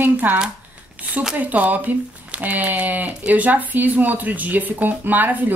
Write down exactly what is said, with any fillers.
Vem cá, super top. É, eu já fiz um outro dia, ficou maravilhoso.